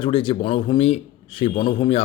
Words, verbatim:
জুড়ে যে বনভূমি, সেই বনভূমি